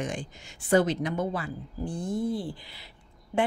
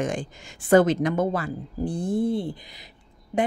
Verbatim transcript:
เลย Service Number วัน นี่ได้